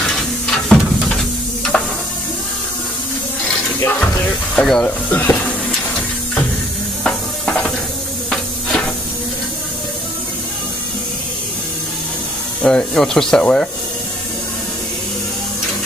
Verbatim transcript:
You got it there? I got it. Alright, you want to twist that wire?